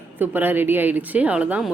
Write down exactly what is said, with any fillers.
சூப்பராக ரெடி ஆகிடுச்சு. அவ்வளோதான்.